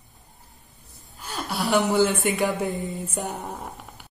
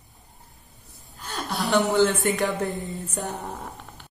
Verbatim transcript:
Amo-la sem cabeça.